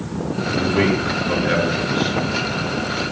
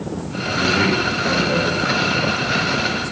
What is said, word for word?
Moving on